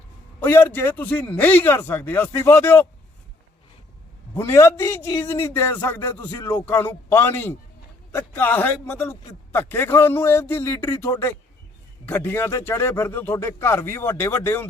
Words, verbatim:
ਉਹ ਯਾਰ ਜੇ ਤੁਸੀਂ ਨਹੀਂ ਕਰ ਸਕਦੇ ਅਸਤੀਫਾ ਦਿਓ। ਬੁਨਿਆਦੀ ਚੀਜ਼ ਨਹੀਂ ਦੇ ਸਕਦੇ ਤੁਸੀਂ ਲੋਕਾਂ ਨੂੰ, ਪਾਣੀ ਤਾਂ ਕਾਹੇ ਮਤਲਬ ਧੱਕੇ ਖਾਣ ਨੂੰ ਇਹ ਜੀ ਲੀਡਰੀ ਤੁਹਾਡੇ ਗੱਡੀਆਂ ਤੇ ਚੜੇ ਫਿਰਦੇ, ਤੁਹਾਡੇ ਘਰ ਵੀ ਵੱਡੇ ਵੱਡੇ ਹੁੰਦੇ।